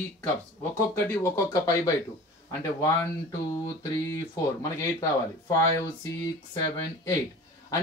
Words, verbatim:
cups ఒక్కొక్కటి ఒక్కొక్క pi by two అంటే వన్ టూ త్రీ ఫోర్ మనకి ఎయిట్ రావాలి ఫైవ్ సిక్స్ సెవెన్ ఎయిట్